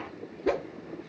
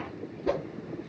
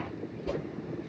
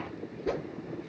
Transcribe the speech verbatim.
(no speech)